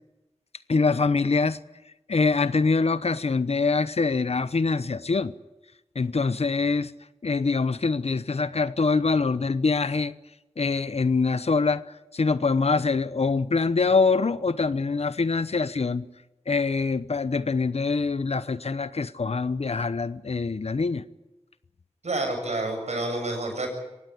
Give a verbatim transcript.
y las familias eh, han tenido la ocasión de acceder a financiación. Entonces, eh, digamos que no tienes que sacar todo el valor del viaje eh, en una sola, sino podemos hacer o un plan de ahorro o también una financiación, eh, pa- dependiendo de la fecha en la que escojan viajar la, eh, la niña. Claro, claro, pero a lo mejor